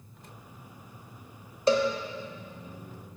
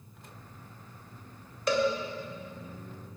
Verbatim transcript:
(no speech)